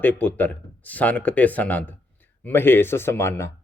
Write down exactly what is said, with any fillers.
ਤੇ ਪੁੱਤਰ ਸਨਕ ਤੇ ਸਨੰਦ ਮਹੇਸ਼ ਸਮਾਨਾ